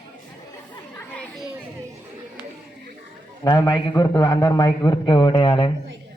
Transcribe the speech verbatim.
Mic గుర్తు అందరు mic గుర్తుకే ఓటేయాలి.